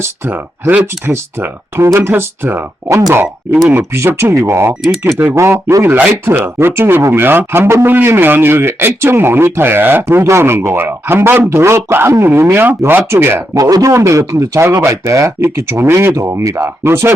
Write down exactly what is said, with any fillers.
테스트, 헤ッジ 테스트, 통전 테스트, 온도, 여기 뭐 비접촉이고 이렇게 되고, 여기 라이트, 이쪽에 보면 한 번 눌리면 여기 액정 모니터에 불 들어오는 거고요. 한 번 더 꽉 누르면 요 앞쪽에 뭐 어두운 데 같은데 작업할 때 이렇게 조명이 들어옵니다. 요새